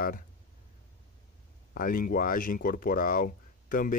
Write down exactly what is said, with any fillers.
a linguagem corporal, também